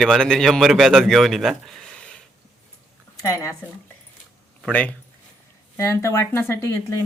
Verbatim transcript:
म्हणून तिने शंभर रुपयाचाच घेऊन दिला. काय नाही असं नाही. पुढे त्यानंतर वाटण्यासाठी घेतलंय